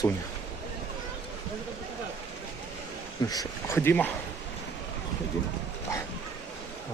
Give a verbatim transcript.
Суня. Ну що, ходімо. Ходімо.